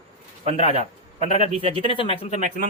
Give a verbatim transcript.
पंद्रह हज़ार पंद्रह हज़ार बीस हज़ार जितने से मैक्सिमम से मैक्सिमम